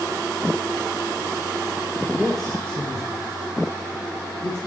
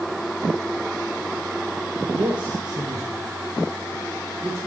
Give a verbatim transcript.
Yes, said Mister